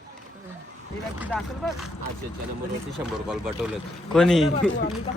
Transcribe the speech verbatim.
अच्छा अच्छा, नंबरवरती शंभर कॉल पाठवलेत कोणी?